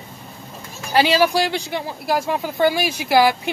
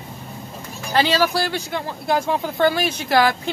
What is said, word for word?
Any other flavors you got? You guys want for the friendlies? You got peanut